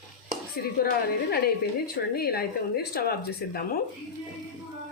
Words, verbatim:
సిరి కూర అనేది రెడీ అయిపోయింది. చూడండి ఇలా అయితే ఉంది. స్టవ్ ఆఫ్ చేసేద్దాము.